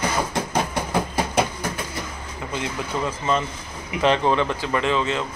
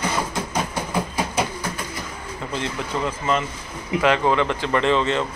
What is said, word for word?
देखो जी बच्चों का सामान पैक हो रहा है, बच्चे बड़े हो गए अब